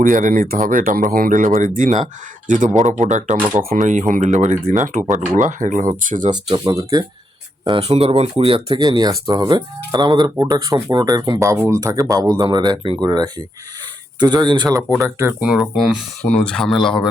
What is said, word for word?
কুরিয়ারে নিতে হবে। এটা আমরা হোম ডেলিভারি দিই না, যেহেতু বড় প্রোডাক্ট আমরা কখনোই হোম ডেলিভারি দিই না। টু পার্টগুলো এগুলো হচ্ছে জাস্ট আপনাদেরকে সুন্দরবন কুরিয়ার থেকে নিয়ে আসতে হবে। আর আমাদের প্রোডাক্ট সম্পূর্ণটা এরকম বাবুল থাকে, বাবুল আমরা র্যাপিং করে রাখি। তো যাই ইনশাল্লাহ প্রোডাক্টের কোনো রকম কোনো ঝামেলা হবে